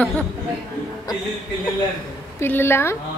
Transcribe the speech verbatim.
పిల్లలా?